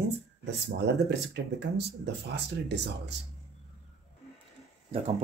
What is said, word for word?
means the smaller the precipitate becomes, the faster it dissolves. The composition